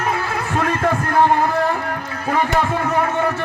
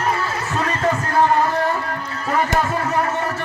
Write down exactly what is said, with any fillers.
সুনীতা সিনহা মহোদয়, ওনাকে আসন গ্রহণ করার জন্য